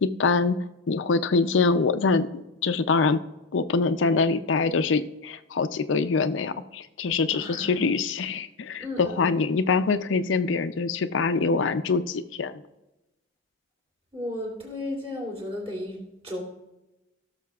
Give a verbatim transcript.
一般你会推荐我在，就是当然我不能在那里待，就是好几个月那样，就是只是去旅行的话，你一般会推荐别人就是去巴黎玩住几天？我推荐，我觉得得一周。